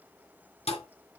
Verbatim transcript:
(no speech)